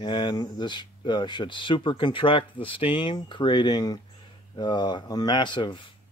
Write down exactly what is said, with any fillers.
And this uh, should super contract the steam, creating uh, a massive